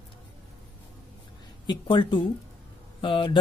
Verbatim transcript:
equal to uh,